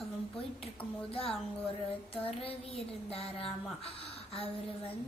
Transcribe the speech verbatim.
அவன் போயிட்டு இருக்கும்போது அவங்க ஒரு துறவி இருந்தாராமா. அவர் வந்து